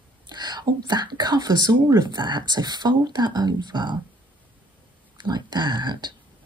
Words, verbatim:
Oh, that covers all of that. So fold that over like that.